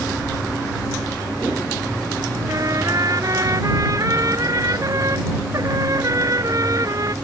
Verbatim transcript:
(no speech)